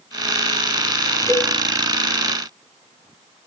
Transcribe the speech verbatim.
(no speech)